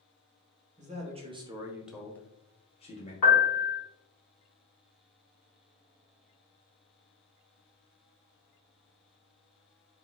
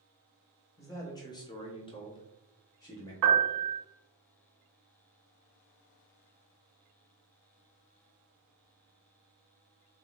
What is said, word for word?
Is that a true story you told? She demanded.